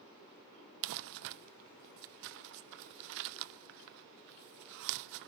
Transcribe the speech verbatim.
(no speech)